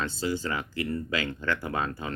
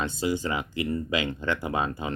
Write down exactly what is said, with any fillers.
ซื้อสลากกินแบ่งรัฐบาลเท่านั้น